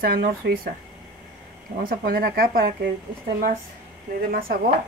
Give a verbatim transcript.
sabor suiza. Lo vamos a poner acá para que esté más, le dé más sabor.